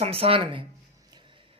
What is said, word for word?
शमशान में।